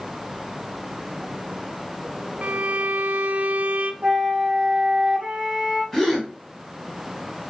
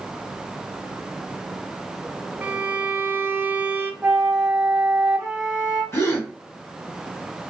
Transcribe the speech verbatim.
(no speech)